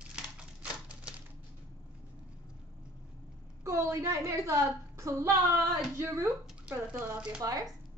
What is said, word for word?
Goalie nightmares of Claude Giroux for the Philadelphia Flyers.